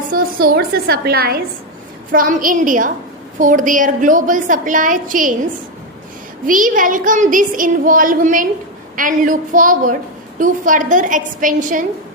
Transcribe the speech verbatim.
also source supplies from India for their global supply chains. We welcome this involvement and look forward to further expansion